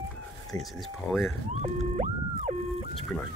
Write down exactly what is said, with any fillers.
I think it's in this pole here. It's pretty much